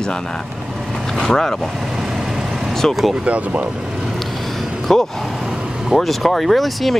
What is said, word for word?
on that. Incredible. So cool. two thousand miles. Cool. Gorgeous car. You rarely see him in